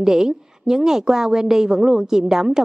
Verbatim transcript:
điển. Những ngày qua, Wendy vẫn luôn chìm đắm trong